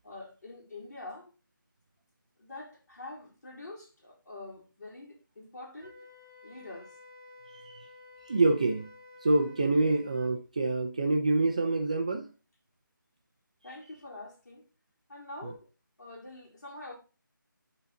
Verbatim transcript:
uh, in India that have produced uh, very important leaders. Yeah, okay. So can we uh, can, can you give me some example? Thank you for asking. And now, uh, the, somehow